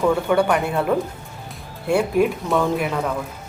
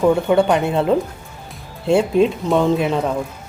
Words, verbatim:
थोडं थोडं पाणी घालून हे पीठ मळून घेणार आहोत.